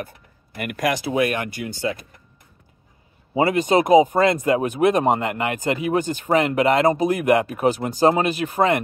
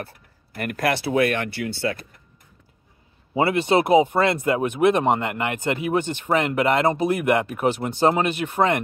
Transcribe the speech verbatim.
and he passed away on June second. One of his so-called friends that was with him on that night said he was his friend, but I don't believe that, because when someone is your friend,